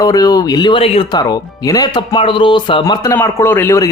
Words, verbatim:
ಅವರು ಎಲ್ಲಿವರೆಗೆ ಇರ್ತಾರೋ, ಏನೇ ತಪ್ಪು ಮಾಡಿದ್ರು ಸಮರ್ಥನೆ ಮಾಡ್ಕೊಳ್ಳೋರು ಎಲ್ಲಿವರೆಗೆ